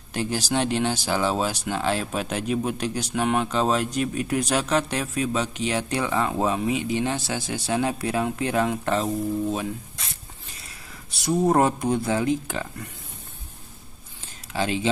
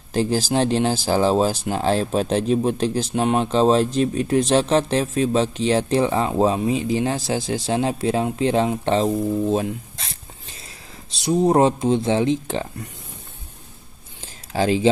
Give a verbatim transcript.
tegasna dina salawasna. Aya fatajibu tegasna maka wajib itu zakat fi baqiyatil awami dina sasesana pirang-pirang taun. Suratu dzalika ari